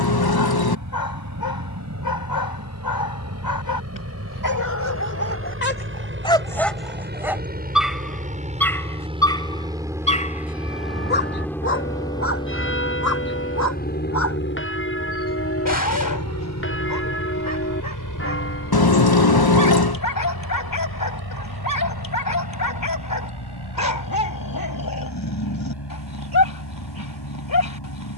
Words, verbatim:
(no speech)